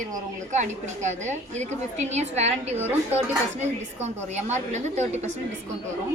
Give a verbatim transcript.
வரும் உங்களுக்கு அடி பிடிக்காது. இதுக்கு ஃபிஃப்டீன் இயர்ஸ் வாரண்டி வரும். தேர்ட்டி பர்சன்டேஜ் டிஸ்கவுண்ட் வரும். எம்ஆர்பிலேருந்து தேர்ட்டி பர்சன்டேஜ் டிஸ்கவுண்ட் வரும்.